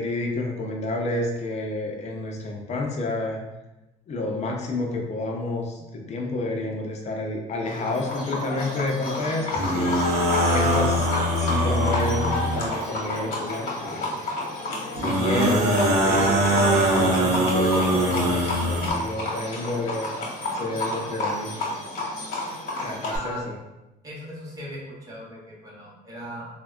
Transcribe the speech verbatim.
médico recomendable es que en nuestra infancia lo máximo que podamos de tiempo deberíamos de estar al- alejados completamente de pantallas y estas sí promueven un daño a nivel ocular que si bien eh, no es mucho recomendable y de otra índole, sería algo que pues a- hacerse. Eso, eso sí había escuchado de que, bueno, era